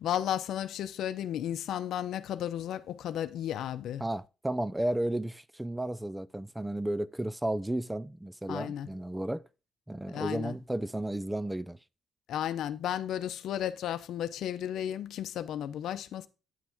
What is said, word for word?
Vallahi sana bir şey söyleyeyim mi? İnsandan ne kadar uzak o kadar iyi abi. Ha tamam, eğer öyle bir fikrin varsa zaten, sen hani böyle kırsalcıysan mesela Aynen. genel olarak, e, o zaman Aynen. tabii sana İzlanda gider. Aynen. Ben böyle sular etrafında çevrileyim. Kimse bana bulaşmasın.